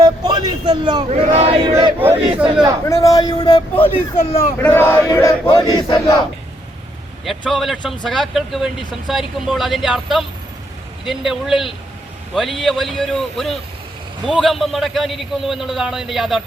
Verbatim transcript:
പോലീസല്ല പിണറായിയുടെ പോലീസല്ല പിണറായിയുടെ പോലീസല്ല പിണറായിയുടെ പോലീസല്ല. ലക്ഷോപലക്ഷം സഖാക്കൾക്ക് വേണ്ടി സംസാരിക്കുമ്പോൾ അതിൻ്റെ അർത്ഥം ഇതിൻ്റെ ഉള്ളിൽ വലിയ വലിയൊരു ഒരു ഭൂകമ്പം നടക്കാനിരിക്കുന്നു എന്നുള്ളതാണ് ഇതിൻ്റെ യാഥാർത്ഥ്യം.